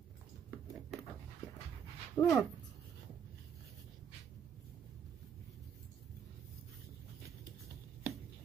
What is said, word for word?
left,